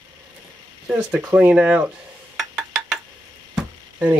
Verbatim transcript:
just to clean out any